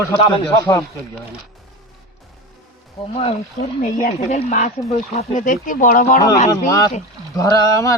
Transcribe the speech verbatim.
স্বপ্নে দেখছি বড় বড় মাছ ধরা আমার